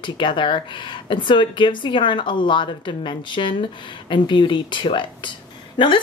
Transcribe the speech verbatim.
together. And so it gives the yarn a lot of dimension and beauty to it. Now this